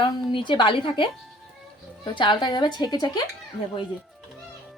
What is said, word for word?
কারণ নিচে বালি থাকে, তো চালটা এভাবে ছেঁকে ছেঁকে দেবো। এই যে